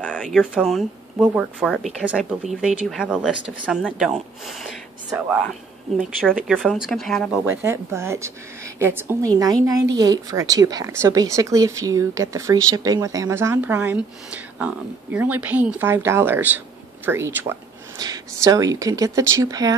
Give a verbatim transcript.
uh, your phone will work for it, because I believe they do have a list of some that don't. So uh, make sure that your phone's compatible with it, but it's only nine ninety-eight for a two-pack. So basically, if you get the free shipping with Amazon Prime, um, you're only paying five dollars for each one. So you can get the two-pack.